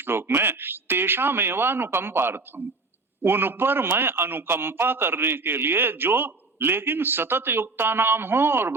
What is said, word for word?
श्लोक में, तेषामेवानुकंपार्थम, उन पर मैं अनुकंपा करने के लिए जो लेकिन सतत युक्ता नाम हो और